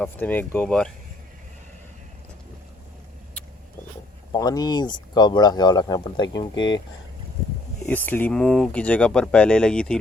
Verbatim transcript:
हफ्ते में एक दो बार पानी का बड़ा ख्याल रखना पड़ता है, क्योंकि इस लीमू की जगह पर पहले लगी थी